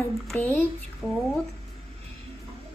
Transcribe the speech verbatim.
beige, gold,